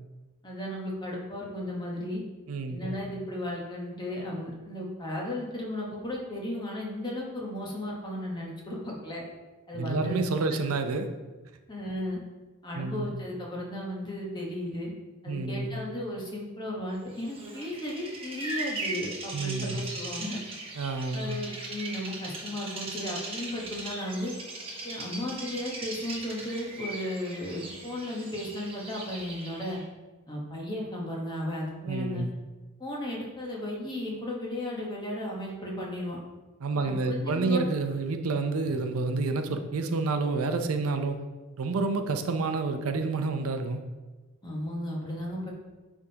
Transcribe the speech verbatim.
அதான் நம்மளுக்கு கடுப்பா இருக்கும் இந்த மாதிரி. ம். என்னடா இது இப்படி வாழ்க்கைன்ட்டு அப்படி இந்த காதல் திருமணம் கூட தெரியும். ஆனா, இந்த அளவுக்கு ஒரு மோசமா இருப்பாங்கன்னு நான் நெனச்சு கூட பாக்கல. அது எல்லாருமே சொல்ற வந்ததுக்கப்புறம் விஷயம் தான் இது. அ ம். அனுபவிச்சதுக்கு அப்புறம் தான் வந்து தெரியுது. அது ம். கேட்டா வந்து ஒரு சிம்பிளா ஒரு வார்த்தை, "எனக்கு பேசவே தெரியாது." அப்படின்ற ம். மாரி சொல்லுவாங்க. ஆ. அது சரி நமக்கு கஷ்டமா இருக்கும். சரி அப்படின்னு பார்த்தீங்கன்னா, நான் வந்து என் அம்மாகிட்டயாவது பேசணும்னு சொல்லிட்டு ஒரு ஃபோன்ல வந்து பேசலான்னு பார்த்தா, அப்ப என்னோட அ பையன் இருக்கான் பாருங்க, அவன் அதுக்கு மேலங்க, ம். "ஃபோன எடுக்காத வையி, என் கூட விளையாடு விளையாடு" அவன் இப்படி பண்ணிருவான். ஆமாங்க. இந்த குழந்தைங்க குழந்தைங்களோட இருக்க வீட்ல வந்து நம்ம வந்து எதனாச்சும் ஒரு பேசணும்னாலும், வேலை செய்யணும்னாலும் ரொம்ப ரொம்ப கஷ்டமான ஒரு கடினமான ஒன்றா இருக்கும். ஆமாங்க. அப்படிதாங்க